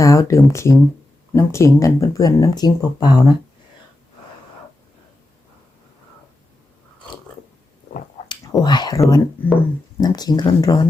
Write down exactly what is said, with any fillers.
เช้าดื่มขิงน้ำขิงกันเพื่อนๆน้ำขิงเปล่าๆนะว้ายร้อนน้ำขิงร้อน